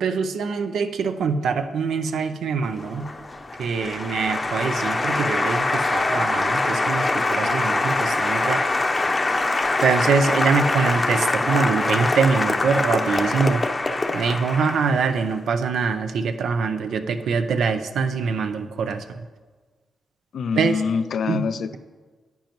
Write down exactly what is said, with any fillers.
Pues justamente quiero contar un mensaje que me mandó, que me acaba de decir, porque yo le dije que estaba trabajando, entonces como que por eso no me contestaba igual. Entonces ella me contestó como en veinte minutos, rapidísimo. Me dijo, jaja, dale, no pasa nada, sigue trabajando, yo te cuido de la distancia y me mandó un corazón. ¿Ves? Mm, claro, sí.